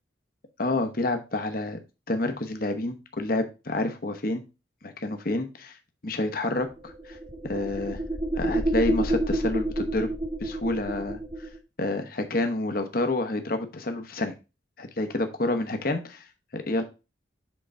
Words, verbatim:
اه بيلعب على تمركز اللاعبين، كل لاعب عارف هو فين، مكانه فين، مش هيتحرك. آه هتلاقي مصيدة التسلل بتتضرب بسهولة. آه هكان ولو طاروا هيضربوا التسلل في ثانية. هتلاقي كده الكرة من هكان. آه، يلا.